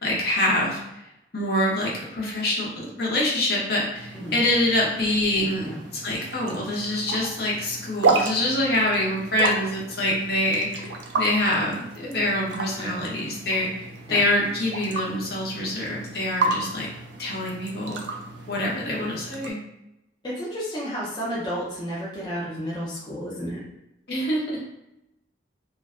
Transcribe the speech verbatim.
like, have more of, like, a professional r relationship, but it ended up being it's like, "Oh, well, this is just like school. This is just like having friends." It's like they they have their own personalities. They they aren't keeping themselves reserved. They are just, like, telling people whatever they wanna say. It's interesting how some adults never get out of middle school, isn't it?